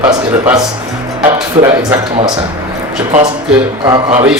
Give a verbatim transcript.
passe et repasse, apte fera exactement ça. Je pense qu'en en réussissant